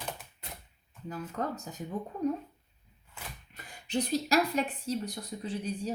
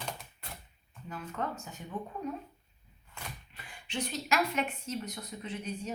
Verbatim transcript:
Non, encore, ça fait beaucoup, non? Je suis inflexible sur ce que je désire.